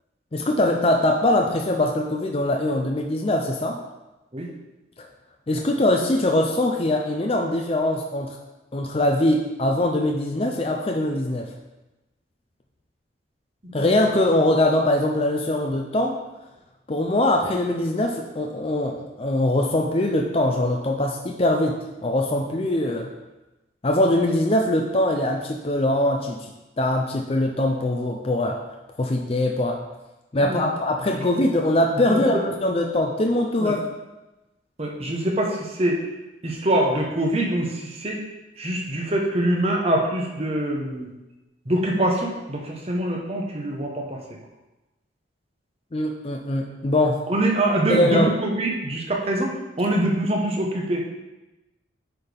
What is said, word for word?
Est-ce que t'as, t'as, t'as pas l'impression, parce que le Covid, on l'a eu en deux mille dix-neuf, c'est ça? Oui. Est-ce que toi aussi, tu ressens qu'il y a une énorme différence entre, entre la vie avant deux mille dix-neuf et après deux mille dix-neuf? Rien qu'en regardant, par exemple, la notion de temps, pour moi, après deux mille dix-neuf, on, on, on ressent plus le temps. Genre, le temps passe hyper vite. On ressent plus. euh, Avant deux mille dix-neuf, le temps, il est un petit peu lent. Tu, tu as un petit peu le temps pour, vous- pour euh, profiter. Pour... Mais après, après le Covid, on a perdu la notion de temps. Tellement tout va. Ouais. Ouais. Je ne sais pas si c'est histoire de Covid ou si c'est juste du fait que l'humain a plus de d'occupation. Donc forcément, le temps, tu ne le vois pas passer. Hum, hum, hum. Bon. On est, euh, de, Et, de euh, Covid jusqu'à présent, on est de plus en plus occupé.